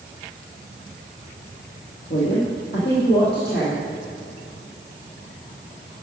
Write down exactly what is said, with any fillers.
William, I think you ought to turn.